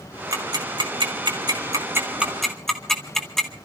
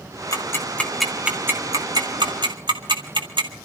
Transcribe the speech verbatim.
(no speech)